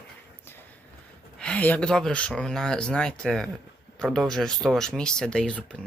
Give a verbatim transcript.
Як добре, що вона, знаєте, продовжує з того ж місця, де і зупинила.